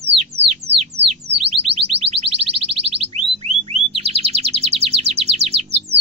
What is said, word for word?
(no speech)